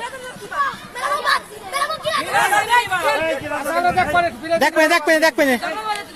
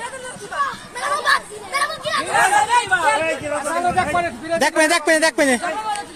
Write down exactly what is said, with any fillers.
দেখবেন দেখবেন দেখবেন